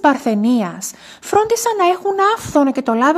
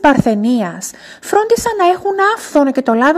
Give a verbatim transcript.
παρθενίας. Φρόντισαν να έχουν άφθονο και το λάδι